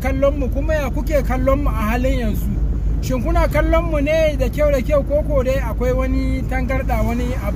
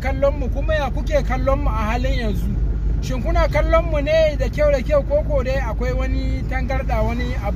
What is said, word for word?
kallon mu kuma ya kuke kallon mu a halin yanzu? Shin kuna kallon mu ne da kyau da kyau koko dai akwai wani tangarda wani abu